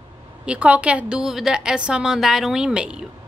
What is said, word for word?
E qualquer dúvida é só mandar um e-mail.